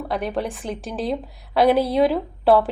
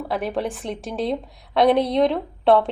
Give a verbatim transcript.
അതേപോലെ സ്ലിറ്റിൻ്റെയും അങ്ങനെ ഈ ഒരു ടോപ്പിക്